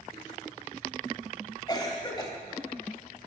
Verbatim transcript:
(no speech)